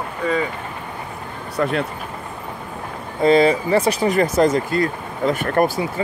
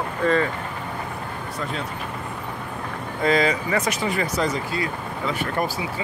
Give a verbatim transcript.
É, sargento, é, nessas transversais aqui, elas acabam sendo